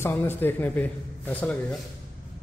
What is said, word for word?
सामने से देखने पे ऐसा लगेगा